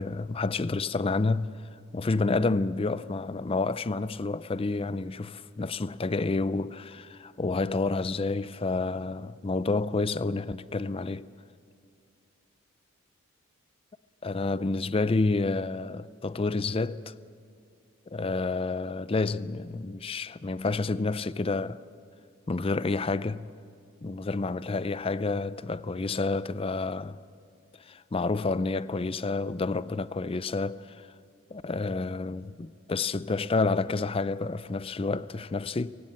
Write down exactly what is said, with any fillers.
محدش يقدر يستغنى عنها. ومفيش بني آدم بيقف مع ما وقفش مع نفسه الوقفة دي، يعني يشوف نفسه محتاجة إيه و... وهيطورها إزاي. فموضوع كويس أوي إن إحنا نتكلم عليه. أنا بالنسبة لي آه، تطوير الذات آه لازم، يعني مش ما ينفعش أسيب نفسي كده من غير أي حاجة، من غير ما أعمل لها أي حاجة تبقى كويسة، تبقى معروفة إن هي كويسة قدام ربنا كويسة. آه بس بشتغل على كذا حاجة بقى في نفس الوقت في نفسي.